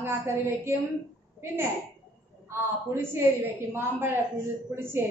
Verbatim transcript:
മാങ്ങാക്കറി വെക്കും, പിന്നെ ആ പുളിശ്ശേരി വെക്കും, മാമ്പഴ പുളിശ്ശേരി.